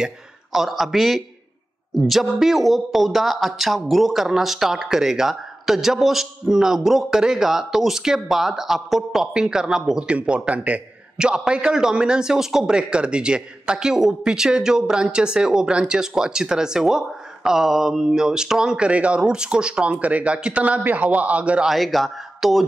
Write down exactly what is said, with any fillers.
और अभी जब भी वो पौधा अच्छा ग्रो करना स्टार्ट करेगा, तो जब वो ग्रो करेगा तो उसके बाद आपको टॉपिंग करना बहुत इंपॉर्टेंट है। जो अपाइकल डोमिनेंस है उसको ब्रेक कर दीजिए, ताकि वो पीछे जो ब्रांचेस है वो ब्रांचेस को अच्छी तरह से वो स्ट्रॉन्ग करेगा, रूट्स को स्ट्रॉन्ग करेगा। कितना भी हवा अगर आएगा तो